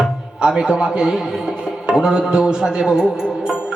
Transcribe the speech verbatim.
আমি তোমাকে অনুরোধ সাথে বহু